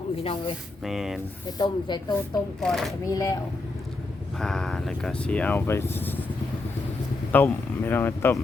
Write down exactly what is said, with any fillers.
พี่น้องเลยแม่นไปต้มใส่โต๊ะต้มก่อนก็มีแล้วผ่าแล้วก็สิเอาไปต้มพี่น้องต้ม